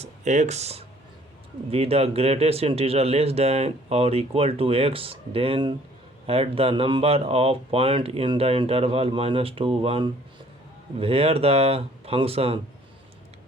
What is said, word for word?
x be the greatest integer less than or equal to x, then at the number of point in the interval minus two one where the function